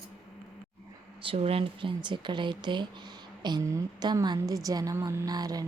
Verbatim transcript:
చూడండి ఫ్రెండ్స్, ఇక్కడైతే ఎంతమంది జనం ఉన్నారండి.